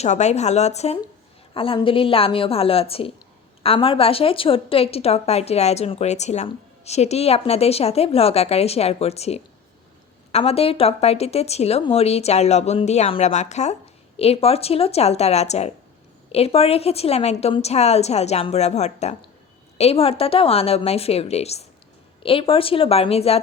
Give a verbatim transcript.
সবাই ভালো আছেন? আলহামদুলিল্লাহ আমিও ভালো আছি। আমার বাসায় ছোট্ট একটি টক পার্টির আয়োজন করেছিলাম, সেটিই আপনাদের সাথে ব্লগ আকারে শেয়ার করছি। আমাদের টক পার্টিতে ছিল মরিচ আর লবণ দিয়ে আমড়া মাখা, এরপর ছিল চালতার আচার, এরপর রেখেছিলাম একদম ঝাল ঝাল জাম্বুরা ভর্তা। এই ভর্তাটা ওয়ান অফ মাই ফেভারিটস। এরপর ছিল বার্মিজ